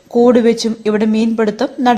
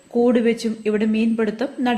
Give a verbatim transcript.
കൂട് വെച്ചും ഇവിടെ മീൻപിടുത്തം നട